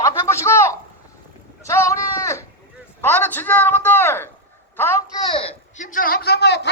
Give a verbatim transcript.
앞에 보시고, 자 우리 많은 지지자 여러분들 다 함께 힘찬 함성과